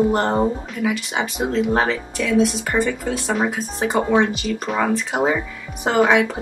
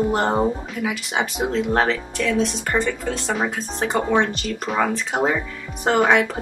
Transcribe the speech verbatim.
glow, and I just absolutely love it. And this is perfect for the summer because it's like an orangey bronze color, so I put